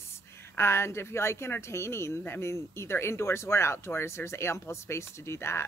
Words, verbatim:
And if you like entertaining, I mean, either indoors or outdoors, there's ample space to do that.